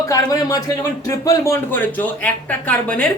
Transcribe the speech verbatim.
কার্বনের মাঝখানে যখন ট্রিপল বন্ড করেছো, একটা কার্বনের